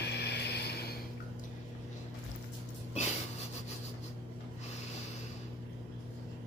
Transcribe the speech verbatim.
(no speech)